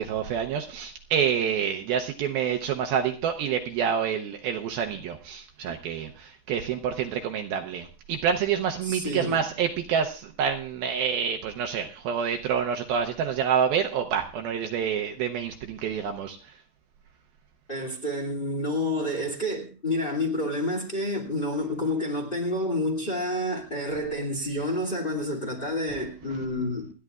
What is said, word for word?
o doce años, eh, ya sí que me he hecho más adicto y le he pillado el, el gusanillo. O sea que, que cien por ciento recomendable. Y plan series más míticas, Sí. más épicas, plan, eh, pues no sé, Juego de Tronos o todas estas, ¿las has llegado a ver? O pa, o no eres de, de mainstream que digamos. Este, no, de- es que, mira, mi problema es que no, como que no tengo mucha eh, retención, o sea, cuando se trata de, mm,